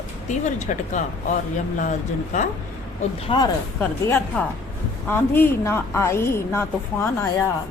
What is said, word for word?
तीव्र झटका और यमलार्जुन का उद्धार कर दिया था। आंधी ना आई ना तूफान आया,